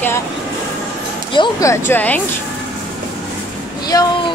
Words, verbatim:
Get yogurt drink. Yo.